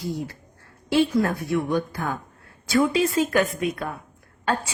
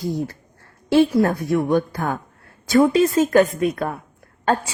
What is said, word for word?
एक नवयुवक था, छोटे से कस्बे का, अच्छे